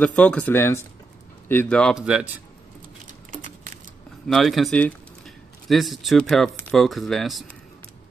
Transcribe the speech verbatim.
The focus length is the opposite. Now you can see this is two pair of focus lengths.